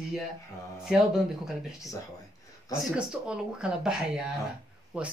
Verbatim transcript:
siyaabo badan bay ku kala bixi jireen sax waay si kasta oo lagu kala baxayaa